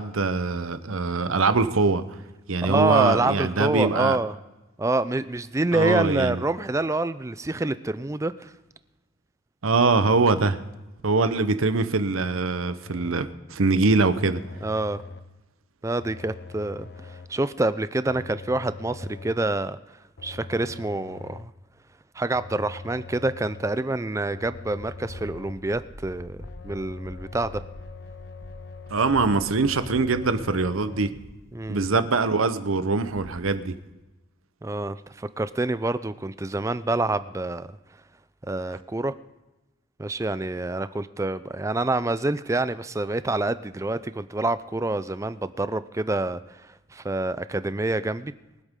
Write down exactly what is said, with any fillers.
آه، آه، العاب القوه. يعني اه، هو العاب يعني ده القوة، بيبقى اه. اه، م- مش دي اللي هي اه ال- يعني الرمح ده اللي هو السيخ اللي بترموه ده؟ اه هو ده، هو اللي بيترمي في ال في ال في النجيله وكده. اه. لا دي كانت، آه، شفت قبل كده انا كان في واحد مصري كده، مش فاكر اسمه، حاجة عبد الرحمن كده، كان تقريبا جاب مركز في الأولمبياد، آه، من ال- من البتاع ده. اه، ما المصريين شاطرين جدا في الرياضات دي، مم. بالذات بقى الوثب والرمح والحاجات دي. اه، انت فكرتني برضو، كنت زمان بلعب آه، آه، كورة. ماشي يعني، انا كنت، يعني انا ما زلت يعني، بس بقيت على قدي دلوقتي. كنت بلعب كورة زمان، بتدرب كده في أكاديمية جنبي.